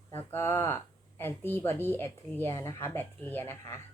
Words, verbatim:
แล้วก็แอนตี้บอดีแอทเทียนะคะแบคทีเรียนะคะ